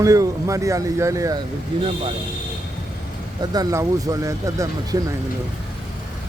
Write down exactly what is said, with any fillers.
Leo, Maria Lialia, Virginia Barra. That that Laus or let that them chin I know.